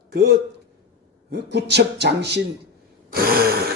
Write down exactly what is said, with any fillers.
그 구척장신